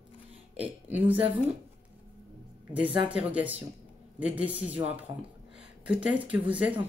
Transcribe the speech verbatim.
Et nous avons des interrogations, des décisions à prendre. Peut-être que vous êtes en